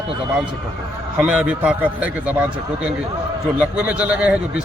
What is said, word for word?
तो जबान से टोको। हमें अभी ताकत है कि जबान से टोकेंगे। जो लकवे में चले गए हैं, जो